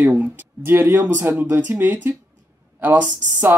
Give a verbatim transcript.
diríamos redundantemente, elas